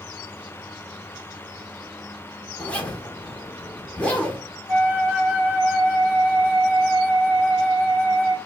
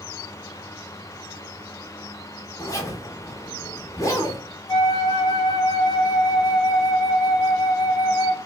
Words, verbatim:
(no speech)